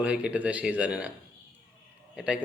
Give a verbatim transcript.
হয়ে কেটে যায় সেই জানে না। এটাই